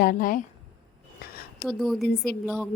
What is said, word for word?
डाला है। तो दो दिन से ब्लॉग